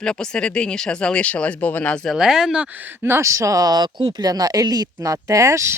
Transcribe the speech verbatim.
картопля посередині ще залишилась, бо вона зелена. Наша купляна елітна теж.